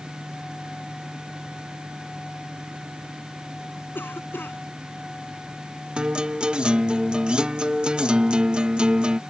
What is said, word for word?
(no speech)